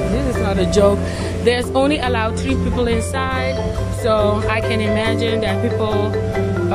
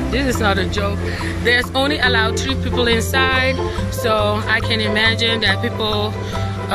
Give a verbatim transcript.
This is not a joke. There's only allowed three people inside, so I can imagine that people